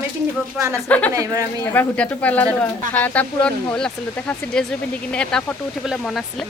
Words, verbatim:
পিন্ধিব পৰা নাছিলো কিনে এবাৰ আমি এবাৰ হুটাটো পেলালো আশা এটা পূৰণ হ'ল আচলতে খাচী ড্ৰেছযোৰ পিন্ধি কিনে এটা ফটো উঠিবলৈ মন আছিলে